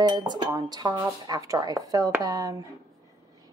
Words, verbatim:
lids on top after I fill them.